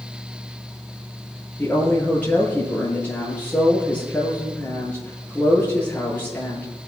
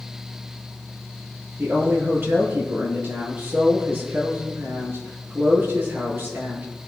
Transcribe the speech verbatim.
The only hotel keeper in the town sold his kettles and pans, closed his house, and,